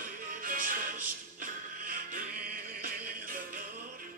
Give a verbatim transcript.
Trust in the Lord.